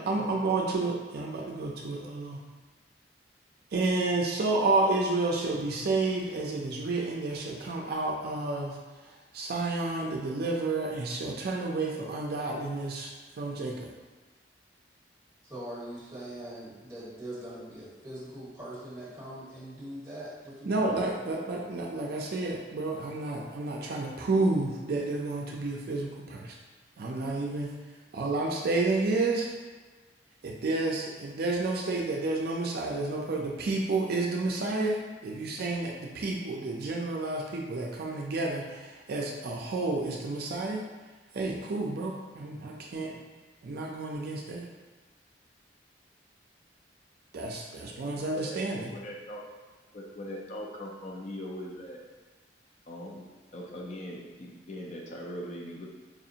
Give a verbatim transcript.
I'm, I'm going to it. Yeah, I'm about to go to it. And so all Israel shall be saved, as it is written, there shall come out of Sion the deliverer, and shall turn away from ungodliness from Jacob. So are you saying that there's going to be a physical person that come and do that? No, like, like, like, like I said, bro, I'm not, I'm not trying to prove that there's going to be a physical person. I'm not even, all I'm stating is, if there's, if there's no state that there's no Messiah, there's no person, the people is the Messiah. If you're saying that the people, the generalized people that come together as a whole is the Messiah, hey, cool, bro. I can't, I'm not going against that. That's that's one's understanding. Where that thought, where that thought come from, Neo, is that, um, again, being that Tyrell maybe